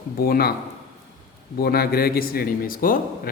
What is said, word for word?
बोना बोना ग्रह की श्रेणी में इसको